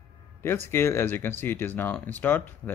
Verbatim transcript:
Tail scale, as you can see, it is now installed.